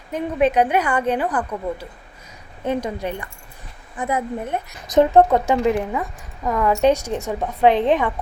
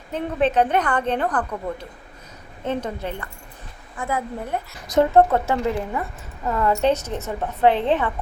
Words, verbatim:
ನಿಮಗೂ ಬೇಕಂದರೆ ಹಾಗೇನೂ ಹಾಕೋಬೋದು, ಏನು ತೊಂದರೆ ಇಲ್ಲ. ಅದಾದಮೇಲೆ ಸ್ವಲ್ಪ ಕೊತ್ತಂಬರಿನ ಟೇಸ್ಟ್ಗೆ ಸ್ವಲ್ಪ ಫ್ರೈಗೆ ಹಾಕಿ